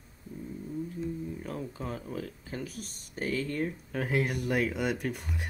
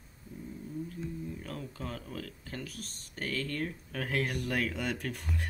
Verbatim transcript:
Oh god, wait, can I just stay here? Or I just like let people